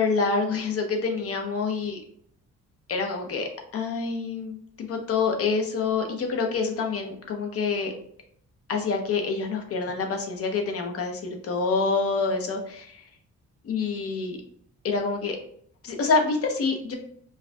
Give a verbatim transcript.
largo y eso que teníamos y era como que, ay, tipo todo eso. Y yo creo que eso también como que hacía que ellos nos pierdan la paciencia que teníamos que decir todo eso. Y era como que, sí, o sea, viste, sí, yo